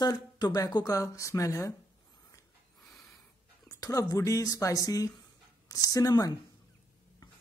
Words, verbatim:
sir tobacco का smell है, थोड़ा वुडी, स्पाइसी, सिनेमन